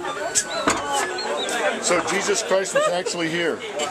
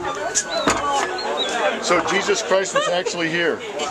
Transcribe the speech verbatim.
So Jesus Christ was actually here.